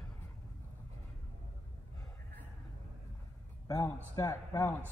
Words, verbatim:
Balance, stack, balance.